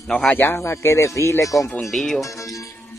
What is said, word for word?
nos hallaba que decirle confundido,